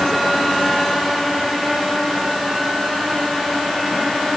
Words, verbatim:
(no speech)